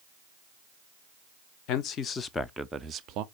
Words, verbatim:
Hence he suspected that his plot